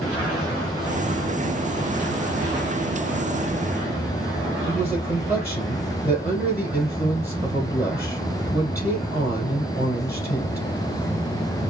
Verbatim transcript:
It was a complexion that under the influence of a blush would take on an orange tint.